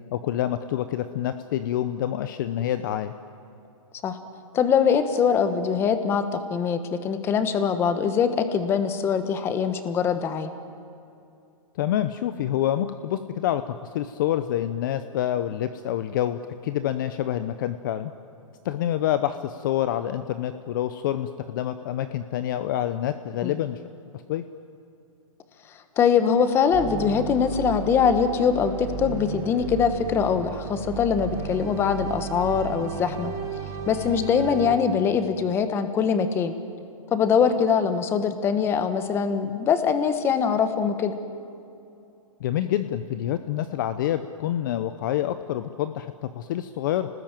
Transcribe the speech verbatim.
أو كلها مكتوبة كده في نفس اليوم، ده مؤشر إن هي دعاية. صح. طب لو لقيت صور أو فيديوهات مع التقييمات لكن الكلام شبه بعضه، إزاي أتأكد بقى إن الصور دي حقيقية مش مجرد دعاية؟ تمام، شوفي هو ممكن تبصي كده على تفاصيل الصور زي الناس بقى واللبس أو الجو، تأكدي بقى إن هي شبه المكان فعلا. استخدمي بقى بحث الصور على الإنترنت، ولو الصور مستخدمة في أماكن تانية أو إعلانات غالبا مش أصلية. طيب هو فعلا فيديوهات الناس العادية على اليوتيوب أو تيك توك بتديني كده فكرة أوضح، خاصة لما بيتكلموا بقى عن الأسعار أو الزحمة، بس مش دايما يعني بلاقي فيديوهات عن كل مكان، فبدور كده على مصادر تانية أو مثلا بسأل ناس يعني أعرفهم وكده. جميل جدا، فيديوهات الناس العادية بتكون واقعية أكتر وبتوضح التفاصيل الصغيرة.